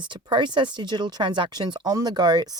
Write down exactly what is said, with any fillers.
to process digital transactions on the go